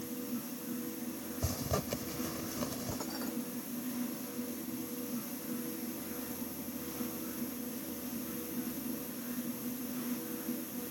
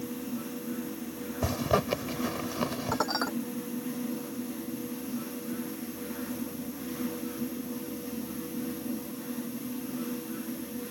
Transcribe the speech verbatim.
(no speech)